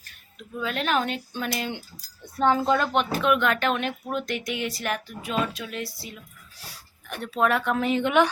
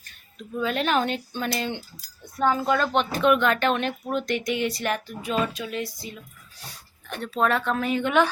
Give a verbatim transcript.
দুপুরবেলা না অনেক মানে স্নান করার পর থেকে ওর গাটা অনেক পুরো তেতে গেছিলো, এত জ্বর চলে এসেছিলো। পড়া কামাই হয়ে গেলো।